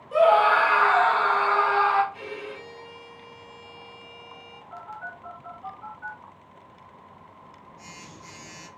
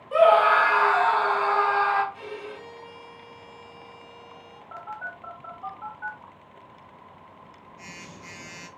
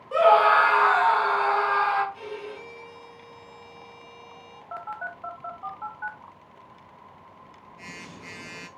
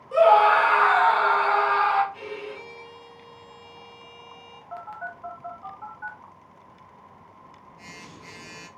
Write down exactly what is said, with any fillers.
(no speech)